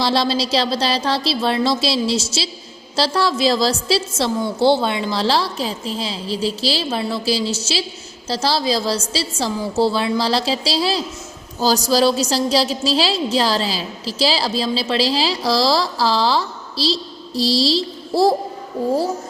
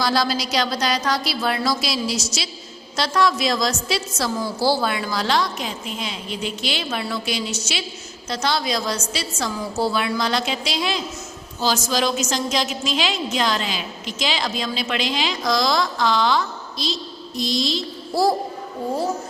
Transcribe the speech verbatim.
वर्णमाला मैंने क्या बताया था कि वर्णों के निश्चित तथा व्यवस्थित समूह को वर्णमाला कहते हैं। ये देखिए, वर्णों के निश्चित तथा व्यवस्थित समूह को वर्णमाला कहते हैं। और स्वरों की संख्या कितनी है? ग्यारह है। ठीक है, अभी हमने पढ़े हैं अ, आ, इ, ई, उ, ऊ,